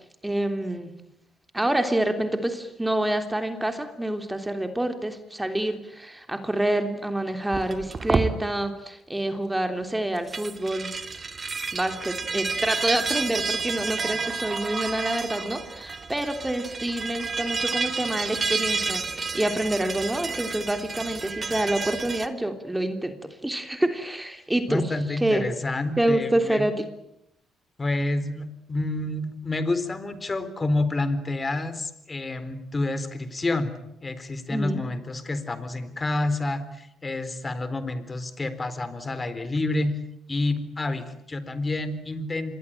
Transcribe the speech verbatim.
Em, ahora, si de repente pues no voy a estar en casa, me gusta hacer deportes, salir a correr, a manejar bicicleta, eh, jugar, no sé, al fútbol, básquet. Eh, trato de aprender porque no, no creo que soy muy buena, la verdad, ¿no? Pero pues sí me gusta mucho como el tema de la experiencia y aprender algo nuevo, entonces básicamente si se da la oportunidad yo lo intento. ¿Y tú? Bastante ¿Qué te interesante. gusta hacer a Me- ti? Pues mm, me gusta mucho cómo planteas em, tu descripción. Existen los Ujú. momentos que estamos en casa, están los momentos que pasamos al aire libre y, Avi, yo también intento